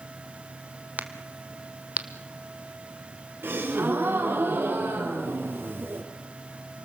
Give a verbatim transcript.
(no speech)